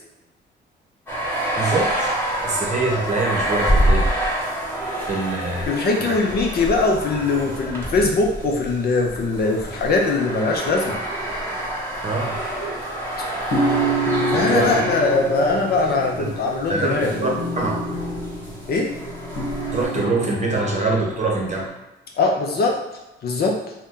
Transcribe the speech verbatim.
بالظبط. بس هي هتلاقيها مشهوره في ايه؟ في الحكي والميكي بقى، وفي وفي الفيسبوك وفي وفي الحاجات اللي مالهاش لازمه. اه انا بقى بقى انا بقى انا عامل لهم دماغ ايه؟ تروح تجرب في البيت، انا شغاله دكتوره في الجامعه. اه بالظبط بالظبط.